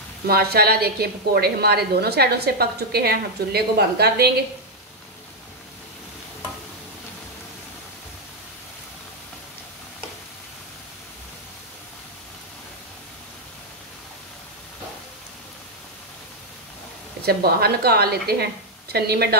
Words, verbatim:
माशाल्लाह देखिए पकोड़े हमारे दोनों साइडों से पक चुके हैं। हम चूल्हे को बंद कर देंगे। इसे बाहर निकाल लेते हैं, छन्नी में डाल